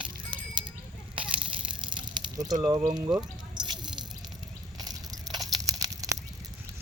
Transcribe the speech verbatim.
দুটো লবঙ্গ,